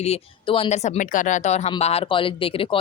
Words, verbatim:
लिए, तो वो अंदर सबमिट कर रहा था और हम बाहर कॉलेज देख रहे।